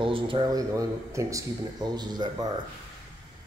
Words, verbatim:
Closed entirely. The only thing that's keeping it closed is that bar.